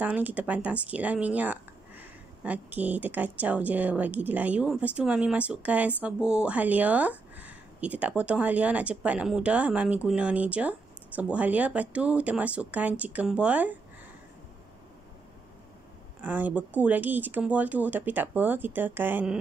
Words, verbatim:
pantang ni kita pantang sikit lah minyak. Okey, kita kacau je bagi dia layu. Lepas tu Mami masukkan serbuk halia. Kita tak potong halia, nak cepat nak mudah. Mami guna ni je. Serbuk halia. Lepas tu kita masukkan chicken ball. Ha, beku lagi chicken ball tu. Tapi tak apa. Kita akan